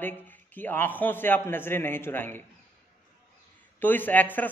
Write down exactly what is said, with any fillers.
की आंखों से आप नजरें नहीं चुराएंगे। तो इस एक्सरसाइज